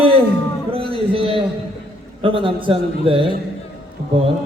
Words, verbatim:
그러면 이제 얼마 남지 않은 무대 한번